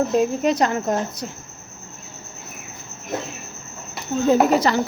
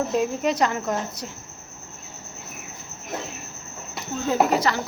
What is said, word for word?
বেবিকে চান করাচ্ছে, ওর বেবিকে চান